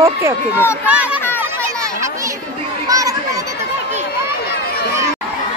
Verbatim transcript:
okay okay